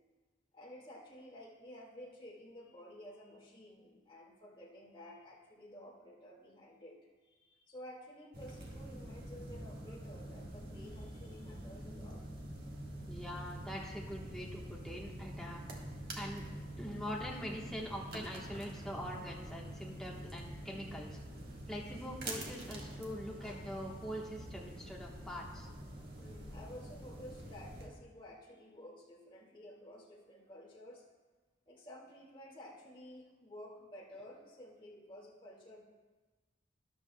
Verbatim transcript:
And it's actually like we have been treating the body as a machine and forgetting that actually the operator behind it. So actually, placebo reminds us that operator that the brain actually matters a lot. Yeah, that's a good way to put in. And, uh, and modern medicine often isolates the organs and symptoms and chemicals. Placebo forces us to look at the whole system instead of parts. Mm, I've also noticed that placebo actually works differently across different cultures. Like some treatments actually work better simply because of culture.